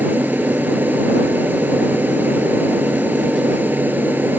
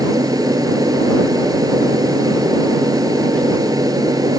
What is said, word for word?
(no speech)